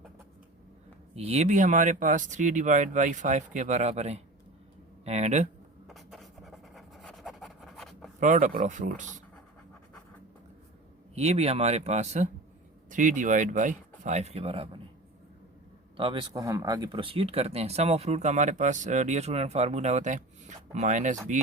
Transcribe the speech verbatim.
ये भी हमारे पास थ्री डिवाइड बाई फाइव के बराबर है। एंड प्रोडक्ट ऑफ रूट्स ये भी हमारे पास थ्री डिवाइड बाई फाइव के बराबर है। तो अब इसको हम आगे प्रोसीड करते हैं। सम ऑफ रूट का हमारे पास डियर स्टूडेंट फार्मूला होता है माइनस बी